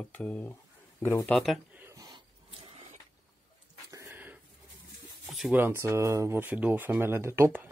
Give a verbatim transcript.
greutate. Cu siguranță vor fi două femele de top.